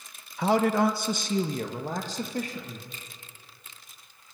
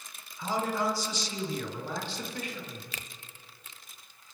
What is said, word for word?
How did Aunt Cecilia relax efficiently?